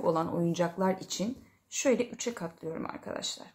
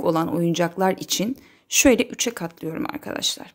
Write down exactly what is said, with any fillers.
olan oyuncaklar için şöyle üçe katlıyorum arkadaşlar.